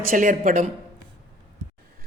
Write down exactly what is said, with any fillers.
ஏற்படும்.